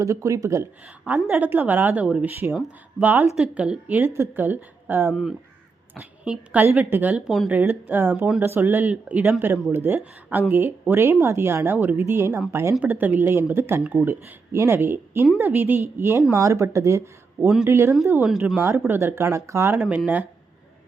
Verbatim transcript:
குறிப்புகள். அந்த இடத்துல வராத ஒரு விஷயம் வாழ்த்துக்கள், எழுத்துக்கள், கல்வெட்டுகள் போன்ற எழுத் போன்ற சொல்லல் இடம்பெறும் பொழுது அங்கே ஒரே மாதிரியான ஒரு விதியை நாம் பயன்படுத்தவில்லை என்பது கண்கூடு. எனவே இந்த விதி ஏன் மாறுபட்டது? ஒன்றிலிருந்து ஒன்று மாறுபடுவதற்கான காரணம் என்ன?